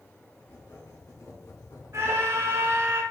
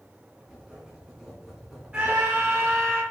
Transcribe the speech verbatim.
(no speech)